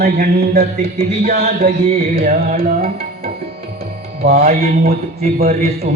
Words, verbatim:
ಹೆಂಡತಿ ಕಿವಿಯಾಗ ಗೇಳ್ಯಾಳ ಬಾಯಿ ಮುಚ್ಚಿ ಬರಿ